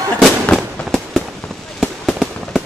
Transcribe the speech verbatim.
(no speech)